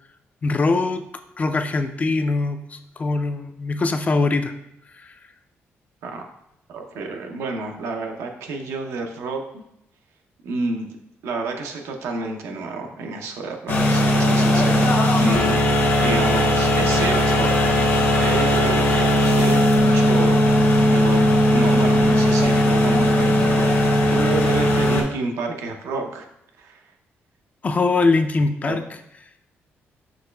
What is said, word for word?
Rock, rock argentino, como lo- mis cosas favoritas. Ah, ok, ok. Bueno, la verdad es que yo de rock, mm, la verdad que soy totalmente nuevo en eso de rock, si te soy sincero. Mm, los desiertos, eh, escucho, lo, no, bueno, no sé si es lo conoces, pero tú debes de ver que Linkin Park es rock. Oh, Linkin Park.